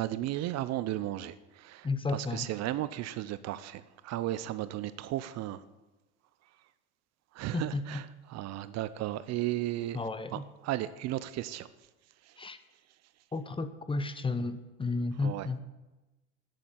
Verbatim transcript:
admirer avant de le manger. Parce que Exactement. c'est vraiment quelque chose de parfait. Ah ouais, ça m'a donné trop faim. Ah, d'accord. Et Ah bon, ouais. allez, une autre question. Autre question. Ouais. Mhm.